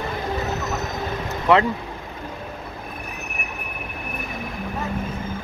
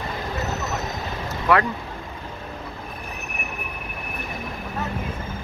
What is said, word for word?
Pardon?